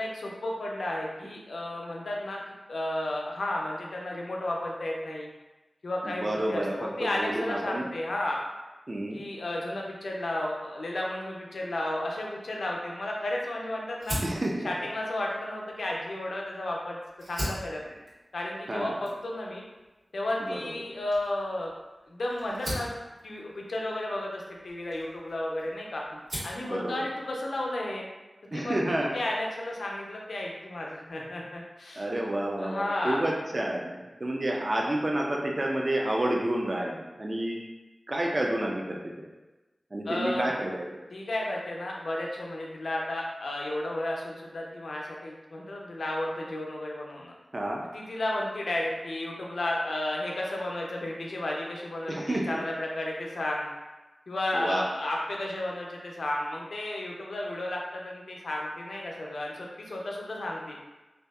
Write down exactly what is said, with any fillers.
एक सोपं पडलं आहे, की अ, म्हणतात ना, अ, हां, म्हणजे त्यांना रिमोट वापरता येत नाही किंवा काही गोष्टी बरोबर आहे. असतात. मग फक्त मी बोलून Alexaला आपण सांगते हां, हं. की अ, जुना पिक्चर लाव, लैला मजनू पिक्चर लाव, असे पिक्चर लावते. मला खरंच म्हणजे म्हणतात ना, स्टार्टिंगला असं वाटलं नव्हतं, की आजी एवढा त्याचा वापर चांगला करेल. कारण की जेव्हा हां. बघतो ना मी, तेव्हा बरोबर. ती अ, एकदम म्हणतात ना, टी पिक्चर वगैरे बघत असते टीव्हीला, YouTubeला वगैरे नाही का आणि मी बोलतो, "अरे, बरोबर. तू कसं लावलं हे?" तर ती म्हणते, की "ते Alexaला सांगितलं, ते ऐकते माझं." अरे वाह, वाह, वाह! हां. खूपच छान. तर म्हणजे आजी पण आता त्याच्यामध्ये आवड घेऊन राहिली आणि काय-काय अजून आजी करते ते? आणि त्यांनी अ, काय फायदा आहे त्याचा? ती काय करते ना, बऱ्याचशा म्हणजे तिला आता अ, एवढं वय असून सुद्धा ती माझ्यासाठी म्हणतात ना, तिला आवडतं जेवण वगैरे बनवणं. हां. तर ती तिला म्हणते डायरेक्ट, की YouTubeला अ, हे कसं बनवायचं, भेंडीची भाजी कशी बनवायची चांगल्या प्रकारे ते सांग किंवा अ, वाह! आप्पे कसे बनवायचे ते सांग. मग ते YouTubeला व्हिडिओ लागतात आणि ते सांगते नाही का सगळं आणि स्व ती स्वतः सुद्धा सांगते.